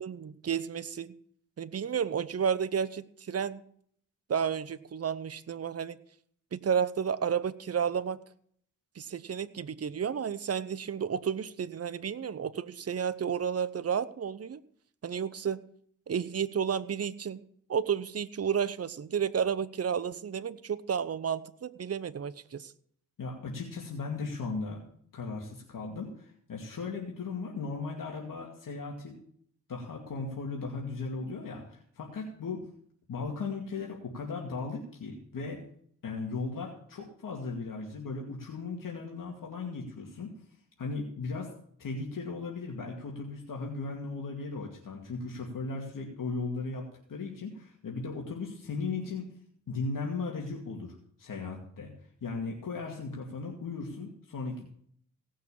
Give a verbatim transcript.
gezmesi. Hani bilmiyorum, o civarda gerçi tren daha önce kullanmışlığım var. Hani bir tarafta da araba kiralamak bir seçenek gibi geliyor ama hani sen de şimdi otobüs dedin. Hani bilmiyorum, otobüs seyahati oralarda rahat mı oluyor? Hani yoksa ehliyeti olan biri için otobüste hiç uğraşmasın, direkt araba kiralasın demek çok daha mı mantıklı, bilemedim açıkçası. Ya açıkçası ben de şu anda kararsız kaldım. Ya şöyle bir durum var. Normalde araba seyahati daha konforlu, daha güzel oluyor ya. Fakat bu Balkan ülkeleri o kadar dağlık ki ve yani yollar çok fazla virajlı. Böyle uçurumun kenarından falan geçiyorsun. Hani biraz tehlikeli olabilir. Belki otobüs daha güvenli olabilir o açıdan. Çünkü şoförler sürekli o yolları yaptıkları için ve bir de otobüs senin için dinlenme aracı olur seyahatte. Yani koyarsın kafanı, uyursun, sonraki